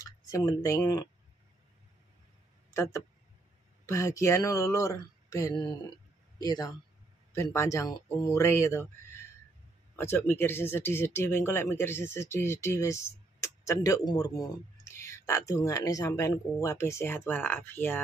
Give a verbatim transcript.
Yang penting tetep bahagia nulur ben gitu, ben panjang umure gitu. Ojo mikir sing sedih-sedih, wengko lek mikir sing sedih-sedih wis cendek umurmu. Tak dongakne sampean kuat sehat walafiat.